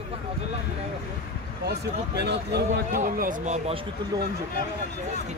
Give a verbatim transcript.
Pas yapıp penaltıları bırakmaları lazım abi. Başka türlü olmayacak.